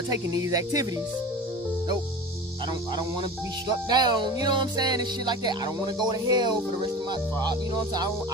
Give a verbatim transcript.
taking these activities. Nope. I don't I don't want to be struck down, you know what I'm saying, and shit like that. I don't want to go to hell for the rest of my, for, you know what I'm saying. I don't,